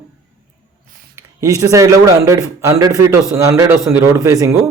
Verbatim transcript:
East సైడ్లో కూడా hundred hundred feet వస్తుంది హండ్రెడ్ వస్తుంది రోడ్ ఫేసింగ్.